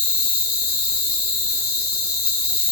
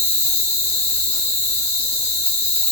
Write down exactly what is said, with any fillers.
(no speech)